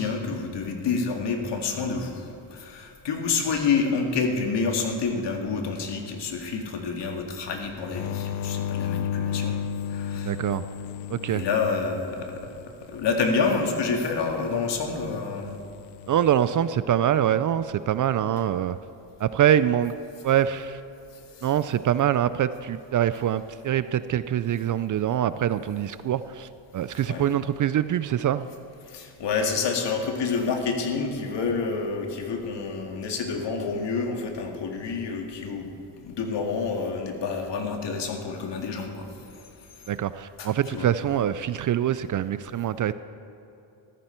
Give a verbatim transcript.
que vous devez désormais prendre soin de vous. Que vous soyez en quête d'une meilleure santé ou d'un goût authentique, ce filtre devient votre allié pour la vie. C'est pas de la manipulation. D'accord. Ok. Et là, euh, là t'aimes bien ce que j'ai fait là, dans l'ensemble euh... Non, dans l'ensemble c'est pas mal. Ouais, non, c'est pas mal. Hein. Euh, après, il manque. Ouais. Non, c'est pas mal. Hein. Après, tu, il faut insérer peut-être quelques exemples dedans. Après, dans ton discours, euh, est-ce que c'est pour une entreprise de pub, c'est ça? Ouais, c'est ça. C'est une entreprise de marketing qui veulent, euh, qui veut qu'on on essaie de vendre au mieux en fait un produit euh, qui au demeurant euh, n'est pas vraiment intéressant pour le commun des gens. D'accord. En fait, de toute façon, euh, filtrer l'eau, c'est quand même extrêmement intéressant.